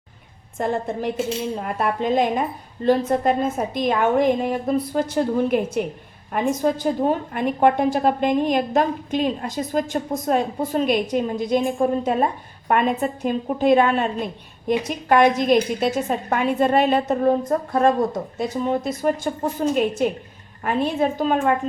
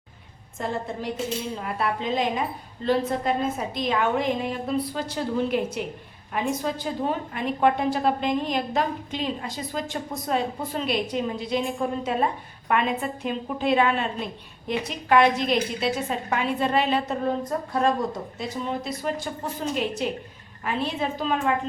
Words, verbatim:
चला तर मैत्रिणींनो, आता आपल्याला आहे ना लोणचं करण्यासाठी आवळे आहे ना एकदम स्वच्छ धुवून घ्यायचे आणि स्वच्छ धुवून आणि कॉटनच्या कपड्याने एकदम क्लीन असे स्वच्छ पुस पुसून घ्यायचे, म्हणजे जेणेकरून त्याला पाण्याचा थेंब कुठेही राहणार नाही याची काळजी घ्यायची। त्याच्यासाठी पाणी जर राहिलं तर लोणचं खराब होतं, त्याच्यामुळे ते स्वच्छ पुसून घ्यायचे। आणि जर तुम्हाला वाटलं